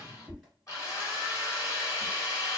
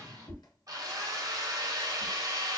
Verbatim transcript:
(no speech)